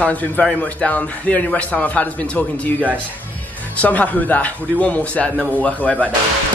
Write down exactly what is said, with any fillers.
Time's been very much down. The only rest time I've had has been talking to you guys. So I'm happy with that. We'll do one more set and then we'll work our way back down.